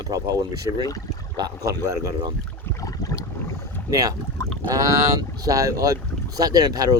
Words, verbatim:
proper, I wouldn't be shivering, but I'm kind of glad I got it on. Now, um, so I sat there and paddled